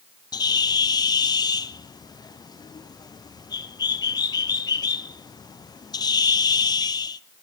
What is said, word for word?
(no speech)